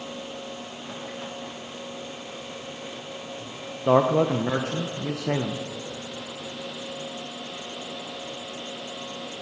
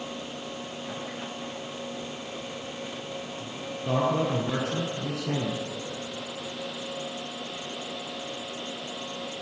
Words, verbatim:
Dartmouth Merchant Museum.